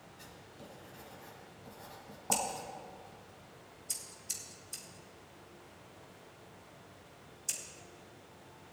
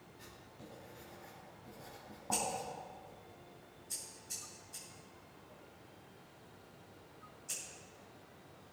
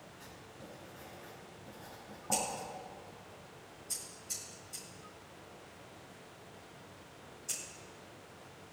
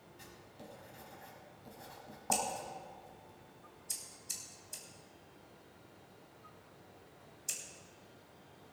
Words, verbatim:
(no speech)